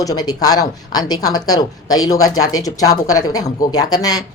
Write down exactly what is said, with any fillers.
जो मैं दिखा रहा हूँ अनदेखा मत करो। कई लोग आज जाते हैं चुपचाप होकर आते होते हैं हमको क्या करना है,